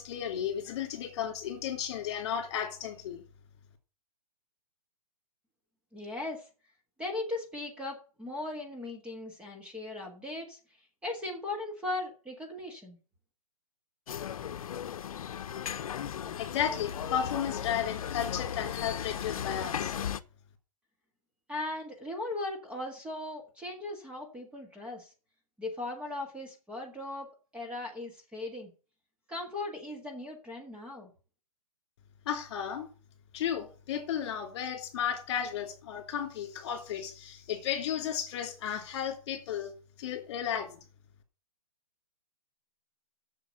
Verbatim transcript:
clearly, visibility becomes intentional, they are not accidental. Yes, they need to speak up more in meetings and share updates. It's important for recognition. Exactly, performance driven culture can help reduce bias. And remote work also changes how people dress. The formal office wardrobe era is fading. Comfort is the new trend now. Haha, true. People now wear smart casuals or comfy outfits. It reduces stress and helps people feel relaxed.